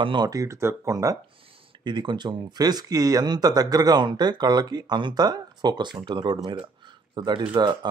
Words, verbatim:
కన్ను అటు ఇటు తిరగకుండా ఇది కొంచెం ఫేస్కి ఎంత దగ్గరగా ఉంటే కళ్ళకి అంత ఫోకస్ ఉంటుంది రోడ్డు మీద. So that is the